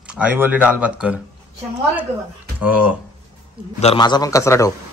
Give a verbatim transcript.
आई बोलली डाल भात कर. हो. जर माझा पण कचरा ठेव.